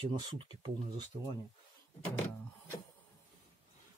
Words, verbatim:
тебе на сутки полное застывание.